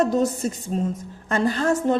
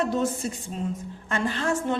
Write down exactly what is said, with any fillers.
those six months and has knowledge